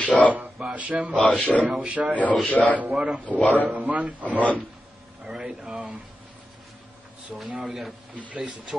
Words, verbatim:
Ba'Hashem, Yahushai, Tawada, Aman. Aman. All right. Um. So now we gotta replace the Torah.